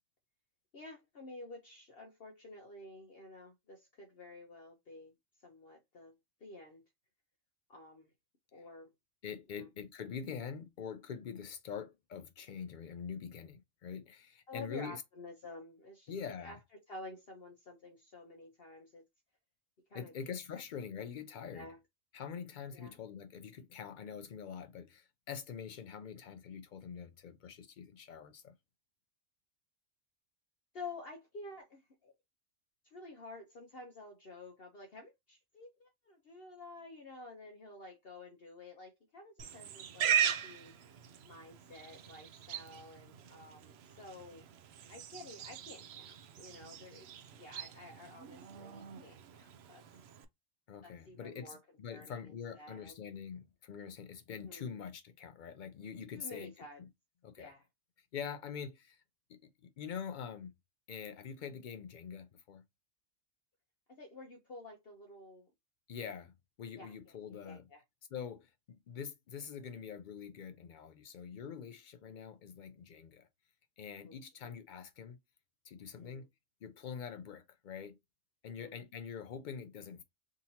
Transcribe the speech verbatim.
Yeah, I mean, which unfortunately, you know, this could very well be somewhat the the end. Um, or It you it know, it could be the end, or it could be the start of change, or a new beginning, right? I And love your really s optimism. It's just like yeah, after telling someone something so many times, it's you kind it of it gets frustrating, right? You get tired. yeah, How many times have you yeah. told him, like, if you could count, I know it's gonna be a lot, but estimation, how many times have you told him to to brush his teeth and shower and stuff? So I can't. It's really hard. Sometimes I'll joke. I'll be like, "Have you brushed your teeth yet?" Or do that, you know, and then he'll like go and do it. Like he kind of just has this like hippie mindset, lifestyle, and um, so I can't. Even, I can't count. You know, there. It's yeah. I, I, I honestly can't count. That's that's Okay, but even it's more but concerning from and your sad. understanding from your understanding, it's been too Hmm. much to count, right? Like, you you could Too say many it could times. okay. Yeah. Yeah, I mean, y y you know, um, eh, have you played the game Jenga before? I think where you pull like the little. Yeah, where you where Yeah. you Yeah. pull Yeah. Yeah. the Yeah. so, this this is gonna be a really good analogy. So, your relationship right now is like Jenga, and each time you ask him to do Mm-hmm. something, you're pulling out a brick, right? And you're Mm-hmm. and and you're hoping it doesn't